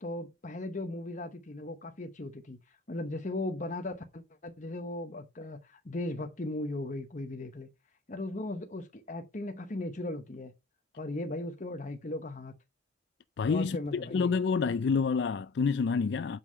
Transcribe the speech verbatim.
तो पहले जो मूवीज आती थी ना वो काफी अच्छी होती थी. मतलब जैसे वो बनाता था, जैसे वो अ, देशभक्ति मूवी हो गई कोई भी देख ले यार, उसमें उस, उसकी एक्टिंग ना काफी नेचुरल होती है. और ये भाई उसके वो ढाई किलो का हाथ, भाई बहुत इसमें भी फेमस है भाई डायलॉग है ये. वो ढाई किलो वाला, तूने सुना नहीं क्या?